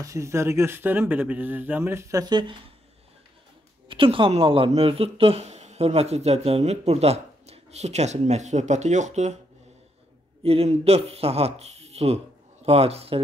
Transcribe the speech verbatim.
Sizlərə göstərim, belə bir izləmir hissəsi. Bütün kanallar mövcuddur. Hörmətli izləyicilərimiz, burada su kəsilmək söhbəti yoxdur. iyirmi dörd saat su hadisələri